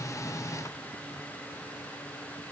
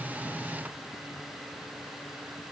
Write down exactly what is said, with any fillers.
(no speech)